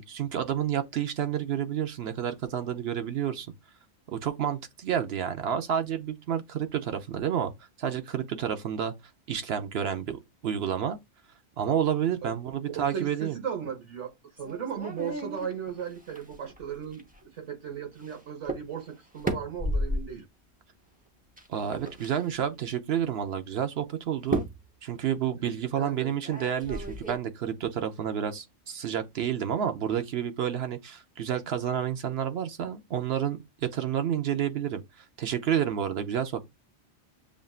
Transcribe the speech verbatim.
Çünkü adamın yaptığı işlemleri görebiliyorsun. Ne kadar kazandığını görebiliyorsun. O çok mantıklı geldi yani. Ama sadece büyük ihtimal kripto tarafında değil mi o? Sadece kripto tarafında işlem gören bir uygulama. Ama olabilir. Ben bunu bir Borsa takip hissesi edeyim. de alınabiliyor sanırım ama borsada aynı özellik, hani bu başkalarının sepetlerine yatırım yapma özelliği borsa kısmında var mı ondan emin değilim. Aa, evet güzelmiş abi. Teşekkür ederim vallahi. Güzel sohbet oldu. Çünkü bu bilgi falan benim için değerli. Çünkü ben de kripto tarafına biraz sıcak değildim ama buradaki bir böyle hani güzel kazanan insanlar varsa onların yatırımlarını inceleyebilirim. Teşekkür ederim bu arada. Güzel sohbet.